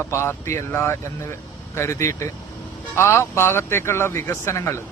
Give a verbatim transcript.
പാർട്ടിയല്ല എന്ന് കരുതിയിട്ട് ആ ഭാഗത്തേക്കുള്ള വികസനങ്ങൾ